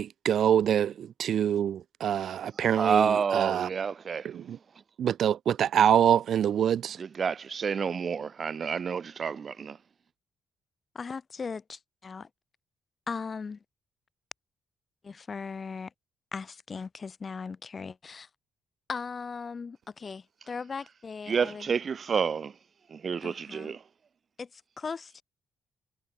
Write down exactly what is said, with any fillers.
go the to uh apparently Oh, uh yeah, okay. with the with the owl in the woods. You got you. Say no more. I know. I know what you're talking about now. I'll have to check it out. Um, thank you for asking, because now I'm curious. Um, okay, throwback day. You I have to would. take your phone, and here's Uh what you huh. do. It's close to